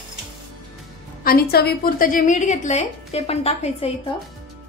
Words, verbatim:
आणि चवीपुरतं जे मीठ घेतलंय ते पण टाकायचं इथं।